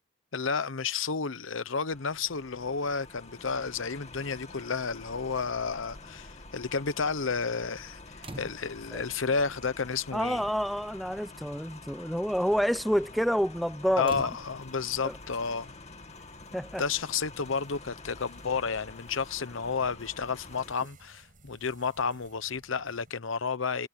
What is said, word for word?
لا مش فول، الراجل نفسه اللي هو كان بتاع زعيم الدنيا دي كلها، اللي هو اللي كان بتاع ال- ال- ال- الفراخ ده، كان اه اسمه ايه؟ اه اه انا عرفته عرفته اللي هو هو اسود كده وبنضاره اه صح؟ آه، بالظبط اه. ده شخصيته برضو كانت جبارة، يعني من شخص ان هو بيشتغل في مطعم، مدير مطعم وبسيط، لا لكن وراه بقى